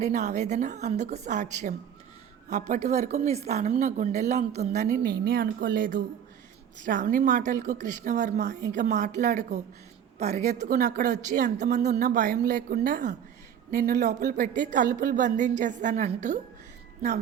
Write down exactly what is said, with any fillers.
పడిన ఆవేదన అందుకు సాక్ష్యం. అప్పటి వరకు మీ స్థానం నా గుండెల్లో అంత ఉందని నేనే అనుకోలేదు. శ్రావణి మాటలకు కృష్ణవర్మ ఇంకా మాట్లాడుకో, పరిగెత్తుకుని అక్కడ వచ్చి ఎంతమంది ఉన్నా భయం లేకుండా నిన్ను లోపల పెట్టి తలుపులు బంధించేస్తానంటూ